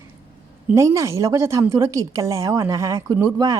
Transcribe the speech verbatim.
ไหนๆเราก็จะทำธุรกิจกันแล้วอะนะคะคุณนุชว่า